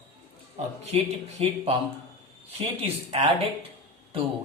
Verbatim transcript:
a heat, heat pump, heat is added to